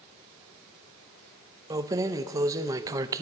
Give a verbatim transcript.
Opening and closing my car key.